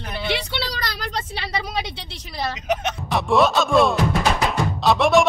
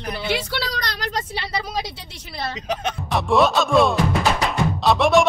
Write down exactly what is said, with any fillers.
తీసుకున్నా కూడా అమలు బస్సులు అందరు ముంగట ఇజ్జత్ తీసిండు కదా. అబ్బో అబ్బో అబ్బో